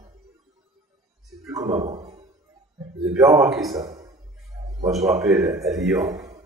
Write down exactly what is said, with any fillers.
C'est plus comme avant. Vous n'avez bien remarqué ça. Moi, je me rappelle à Lyon,